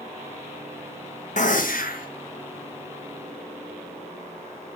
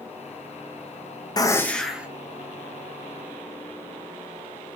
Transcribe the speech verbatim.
(no speech)